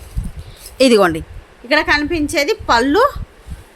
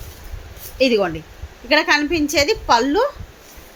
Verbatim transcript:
ఇదిగోండి ఇక్కడ కనిపించేది పళ్ళు,